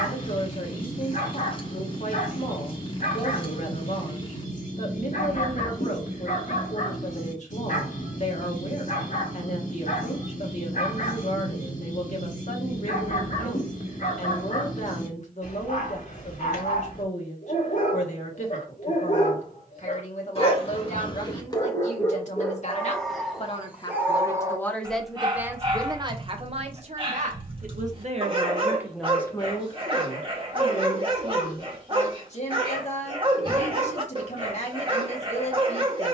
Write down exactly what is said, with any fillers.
Outdoors are easily spot grow quite small, closing rather large, but midway in their growth, or three quarters of an inch long, they are wary, and at the approach of the avenging gardener they will give a sudden wriggling jump and roll down into the lower depths of the large foliage, where they are difficult to find. Pirating with a lot of low-down ruffians like you, gentlemen, is bad enough. But on a craft floating to the water's edge with advanced women, I've half a mind to turn back. It was there that I recognized my old friend, Orlando King. Well, Jim, says I, if you wishes to become a magnate in this village, be still.